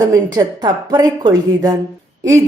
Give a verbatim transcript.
என்ற தப்பறை கொள்கைதான்.